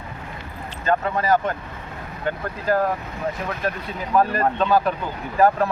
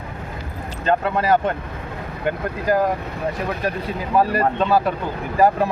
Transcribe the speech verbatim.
ज्याप्रमाणे आपण गणपतीच्या शेवटच्या दिवशी निर्माल्य जमा करतो त्याप्रमाणे